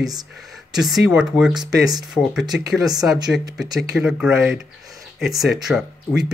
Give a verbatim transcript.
to see what works best for a particular subject, particular grade, et cetera. We've